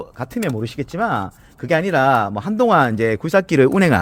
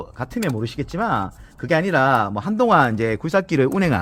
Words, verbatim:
같으면 모르시겠지만 그게 아니라 뭐 한동안 이제 굴삭기를 운행한